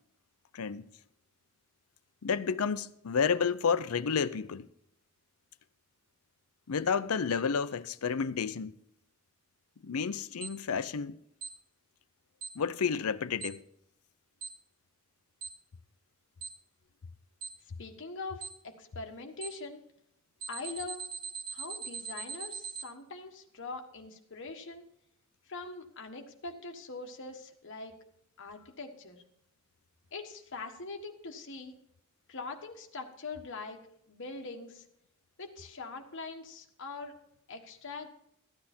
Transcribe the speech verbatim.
trends that becomes wearable for regular people without the level of experimentation. Mainstream fashion would feel repetitive. Speaking of experimentation, I love how designers sometimes draw inspiration from unexpected sources like architecture. It's fascinating to see clothing structured like buildings with sharp lines or extra